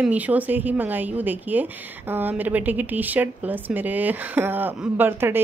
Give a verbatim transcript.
मीशो से ही मंगाई हूँ। देखिए मेरे बेटे की टी शर्ट प्लस मेरे बर्थडे